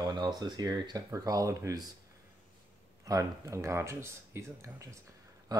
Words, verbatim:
No one else is here except for Colin, who's un unconscious. He's unconscious.